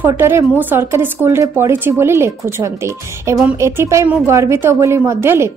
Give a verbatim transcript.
फोटोरे मु सरकारी स्कूल रे पढ़ी बोली लिखुछंती एवं एथिपाई मु गर्वित बोली मध्य